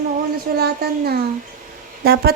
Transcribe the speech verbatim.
Oo, nasulatan na. Dapat